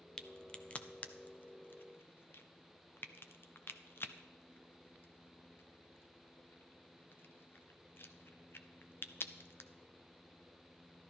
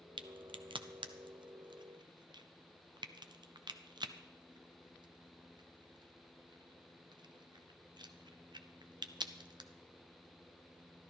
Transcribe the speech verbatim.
(no speech)